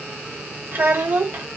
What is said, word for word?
Carlo